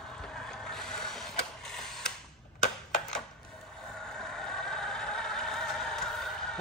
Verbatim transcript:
(no speech)